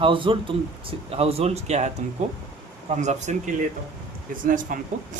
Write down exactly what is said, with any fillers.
house hold तुम house hold क्या है तुमको कंजप्शन के लिए, तो बिजनेस हमको